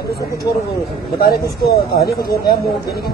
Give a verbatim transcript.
उसको कुछ और बता रहे, कुछ को कहानी कुछ और नया मोड़ देने की